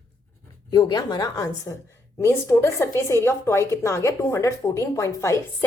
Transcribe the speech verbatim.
ये हो गया हमारा answer. Means total surface area of toy कितना आ गया, two hundred fourteen point five